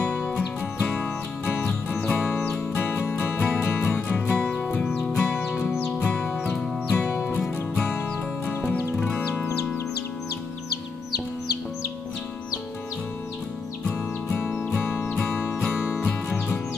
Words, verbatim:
(no speech)